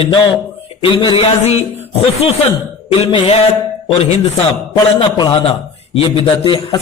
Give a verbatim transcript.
नौ इल्म रियाजी खुसूसन इल्म हैत और हिंद साहब पढ़ना पढ़ाना ये बिदअत